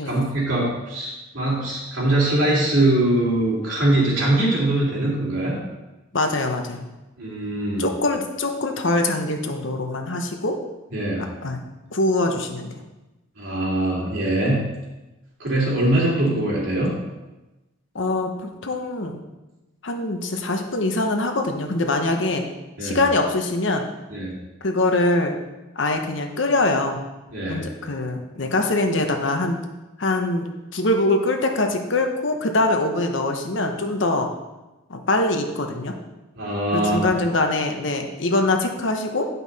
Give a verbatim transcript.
감 그러니까 마 감자 슬라이스 한 게 이제 잠길 정도면 되는 건가요? 맞아요, 맞아요. 음. 쪼끔 쪼끔 덜 잠길 정도로만 하시고 예. 약간 구워 주시면 돼요. 아 예. 그래서 얼마 정도 구워야 돼요? 어 보통 한 진짜 사십 분 이상은 하거든요. 근데 만약에 예. 시간이 없으시면 네. 그거를 아예 그냥 끓여요. 먼저 예. 그 네 가스레인지에다가 한 한 부글부글 끓을 때까지 끓고 그다음에 오븐에 넣으시면 좀 더 어 빨리 익거든요. 그리고 아. 중간중간에 네 익었나 체크하시고